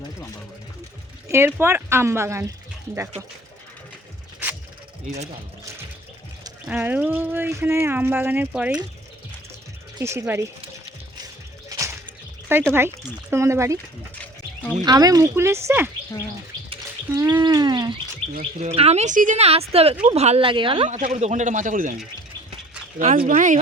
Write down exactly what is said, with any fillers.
এরপর আম বাগান দেখো, আর ওইখানে আম বাগানের পরেই পিসির বাড়ি, তাই তো ভাই? তোমাদের বাড়ি আমে মুকুল এসছে। হ্যাঁ আমি সিজনে আসতে হবে, খুব ভালো লাগে। আসবো হ্যাঁ।